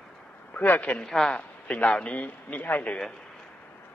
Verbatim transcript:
เพื่อเข็นฆ่าสิ่งเหล่านี้มิให้เหลือ